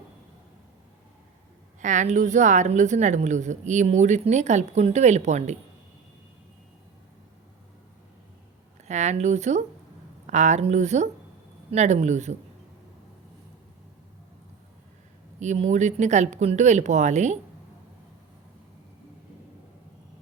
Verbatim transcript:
Hand loose, arm loose, నడుము loose ఈ మూడింటిని కలుపుకుంటూ వెళ్ళిపోండి. హ్యాండ్ లూజు, ఆర్మ్ లూజు, నడుము లూజు ఈ మూడింటిని కలుపుకుంటూ వెళ్ళిపోవాలి.